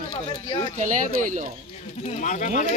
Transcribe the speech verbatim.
খেলে দিল